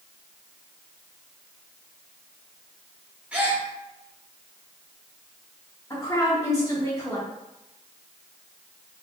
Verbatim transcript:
A crowd instantly collected.